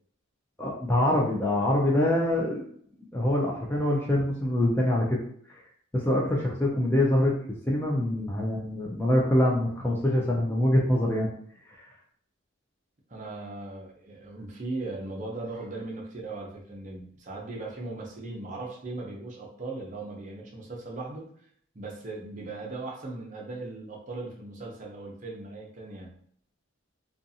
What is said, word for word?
آه، ده عربي، ده عربي ده. هو اللي حرفيا هو اللي شايل الموسم الثاني على كده. بس هو اكتر شخصيه كوميديه ظهرت في السينما من يعني ما لا يقل عن خمستاشر سنه من وجهه نظري يعني. انا في الموضوع ده باخد بالي منه كتير قوي على فكره، ان ساعات بيبقى في ممثلين ما اعرفش ليه ما بيبقوش ابطال، اللي هو ما بيعملش مسلسل لوحده بس بيبقى اداؤه احسن من اداء الابطال اللي في المسلسل او الفيلم ايا كان يعني.